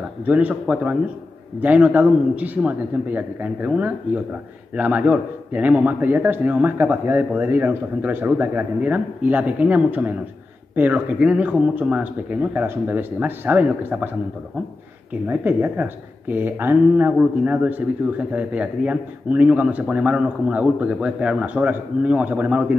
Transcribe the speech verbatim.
Yo en esos cuatro años ya he notado muchísima atención pediátrica entre una y otra. La mayor, tenemos más pediatras, tenemos más capacidad de poder ir a nuestro centro de salud a que la atendieran, y la pequeña mucho menos. Pero los que tienen hijos mucho más pequeños, que ahora son bebés y demás, saben lo que está pasando en Torrejón. Que no hay pediatras, que han aglutinado el servicio de urgencia de pediatría. Un niño cuando se pone malo no es como un adulto que puede esperar unas horas. Un niño cuando se pone malo tiene